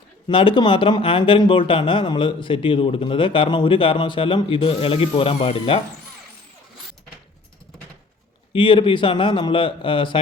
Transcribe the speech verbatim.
നടുക്ക് മാത്രം ആങ്കറിംഗ് ബോൾട്ടാണ് നമ്മൾ സെറ്റ് ചെയ്ത് കൊടുക്കുന്നത്, കാരണം ഒരു കാരണവശാലും ഇത് ഇളകി പോരാൻ പാടില്ല. ഈ ഒരു പീസാണ് നമ്മൾ